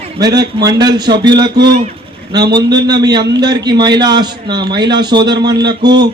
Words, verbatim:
మెదక్ మండల్ సభ్యులకు, నా ముందున్న మీ అందరికీ మహిళా మహిళా సోదరమణులకు